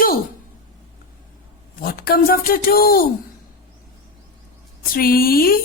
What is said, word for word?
Two. What comes after two? Three.